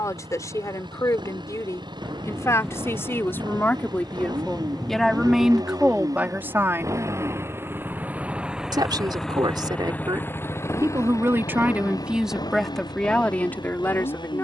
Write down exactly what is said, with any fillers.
that she had improved in beauty. In fact, Cece was remarkably beautiful, yet I remained cold by her side. Exceptions, of course, said Egbert. People who really try to infuse a breath of reality into their letters of acknowledgement.